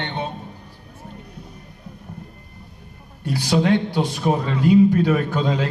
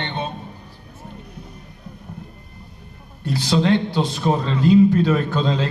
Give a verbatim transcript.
Il sonetto scorre limpido e con eleganza.